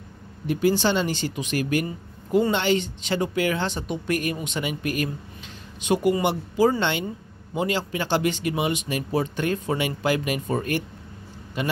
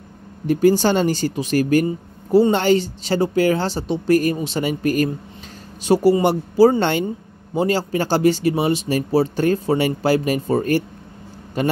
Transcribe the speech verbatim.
dipinsa na ni si two seven kung naay shadow pair ha sa two p m o sa nine p m. So kung mag four nine mo ni ang pinaka base gid mga lods, nine four three, four nine five, nine four eight